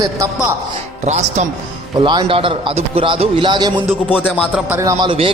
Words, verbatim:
తప్ప రాష్ట్రం law and order అదుపుకు రాదు. ఇలాగే ముందుకు పోతే మాత్రం పరిణామాలు